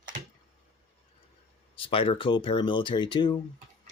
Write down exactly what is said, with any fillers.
Spyderco Paramilitary two.